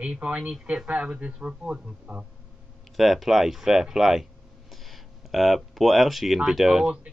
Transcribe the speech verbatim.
Either I need to get better with this recording stuff. Fair play, fair play. Uh, what else are you going to be doing?